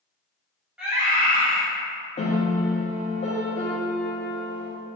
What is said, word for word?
(no speech)